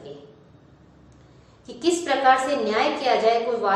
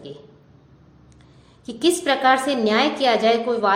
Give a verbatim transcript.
कि किस प्रकार से न्याय किया जाए, कोई